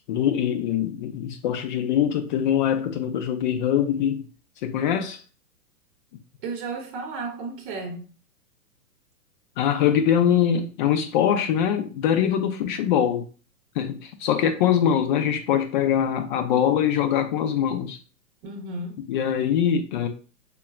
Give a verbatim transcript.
No, em, em esporte de luta, teve uma época também que eu joguei rugby. Você conhece? Eu já ouvi falar como que é. A rugby é um, é um esporte, né? Deriva do futebol. Só que é com as mãos, né? A gente pode pegar a bola e jogar com as mãos. Uhum. E aí, é,